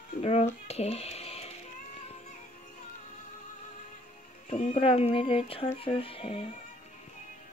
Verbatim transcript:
이렇게 동그라미를 쳐주세요.